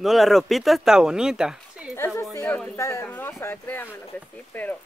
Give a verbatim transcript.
No, la ropita está bonita. Sí, está Eso bonita, sí, bonita, está hermosa, créanme lo que sí, pero